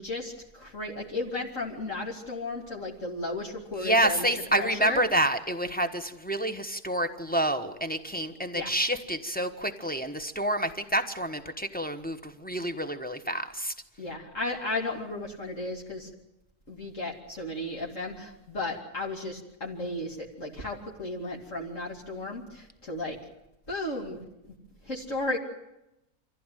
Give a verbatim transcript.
just crazy. Like it went from not a storm to like the lowest recorded. Yes, they, I remember that. It would had this really historic low, and it came and then yeah. shifted so quickly. And the storm, I think that storm in particular, moved really, really, really fast. Yeah, I, I don't remember which one it is because we get so many of them, but I was just amazed at like how quickly it went from not a storm to like boom, historic